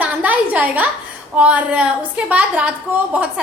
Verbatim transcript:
तांदा ही जाएगा। और उसके बाद रात को बहुत